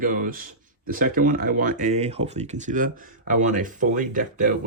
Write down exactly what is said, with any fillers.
goes. The second one, I want a, hopefully you can see that, I want a fully decked out